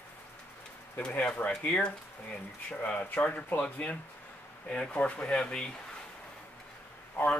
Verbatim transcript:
Then we have right here, again, your ch uh, charger plugs in. And of course we have the arm